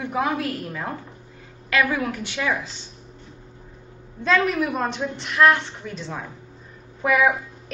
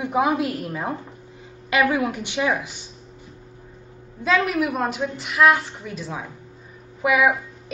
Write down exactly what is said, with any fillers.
We've gone via email. Everyone can share it. Then we move on to a task redesign, where